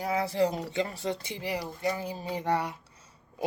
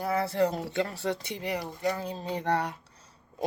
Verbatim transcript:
안녕하세요. 우경수티비의 우경입니다.